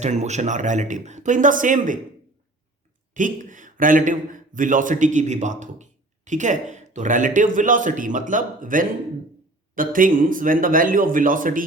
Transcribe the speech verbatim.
and motion are relative. तो in the same way, ठीक, relative velocity की भी बात होगी, ठीक है. तो relative velocity मतलब when the things, when the value of velocity